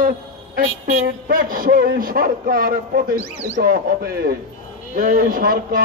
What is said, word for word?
একটি টেকসই সরকার প্রতিষ্ঠিত হবে। যে সরকার